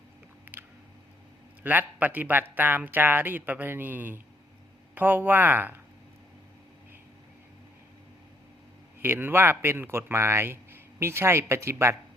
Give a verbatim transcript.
รัฐปฏิบัติตามจารีตประเพณีเพราะว่าเห็นว่าเป็นกฎหมายมิใช่ปฏิบัติ